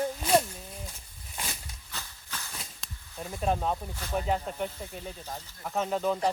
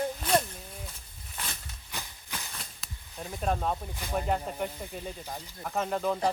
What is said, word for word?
तर मित्रांनो आपण खूपच जास्त कष्ट केले ते आज अखंड दोन तास